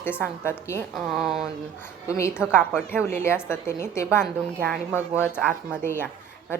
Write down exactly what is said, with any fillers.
ते सांगतात की तुम्ही इथं कापड ठेवलेले असतात त्यांनी ते बांधून घ्या आणि मगच आतमध्ये या.